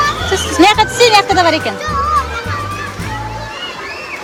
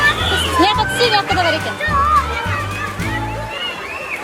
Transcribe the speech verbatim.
Сняхать синяк, да, варикин.